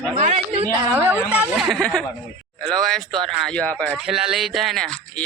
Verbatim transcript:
hello guys, તો આજે આપણે ઠેલા લઈ જાય ને એ